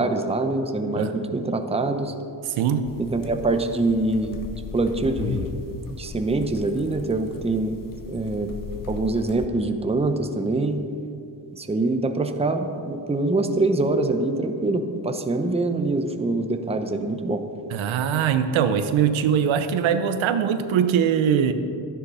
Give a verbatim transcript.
lá, né? Os animais muito bem tratados. Sim. E também a parte de, de plantio de, de sementes ali, né? Tem, tem é, alguns exemplos de plantas também. Isso aí dá pra ficar pelo menos umas três horas ali, tranquilo, passeando e vendo ali os, os detalhes ali, muito bom. Ah, então, esse meu tio aí, eu acho que ele vai gostar muito, porque